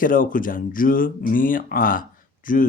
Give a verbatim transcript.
kere okuyacağım. Cü mi a. Cü